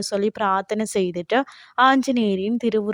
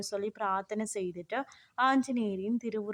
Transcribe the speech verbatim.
சொல்லி பிரார்த்தனை செய்துட்டு ஆஞ்சநேயரையும் திருவுருவ